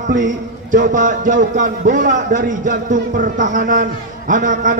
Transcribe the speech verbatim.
Coba jauhkan bola dari jantung pertahanan anak-anak.